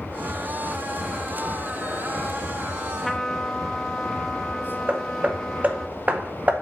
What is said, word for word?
(no speech)